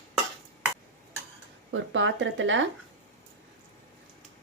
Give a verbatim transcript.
ஒரு பாத்திரத்தில்